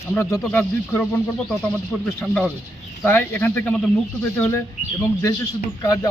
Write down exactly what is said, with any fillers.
আমরা যত গাছ বৃক্ষরোপণ করবো তত আমাদের পরিবেশ ঠান্ডা হবে। তাই এখান থেকে আমাদের মুক্তি পেতে হলে এবং দেশে শুধু কাজ